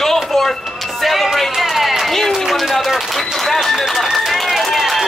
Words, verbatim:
Go forth, celebrate, give to one another with compassion and love.